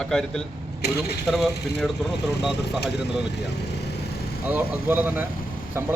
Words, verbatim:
അക്കാര്യത്തിൽ ഒരു ഉത്തരവ് പിന്നീട് തുടർ ഉത്തരവുണ്ടാകുന്ന ഒരു സാഹചര്യം നിലനിൽക്കുകയാണ്. അത് അതുപോലെ തന്നെ ശമ്പള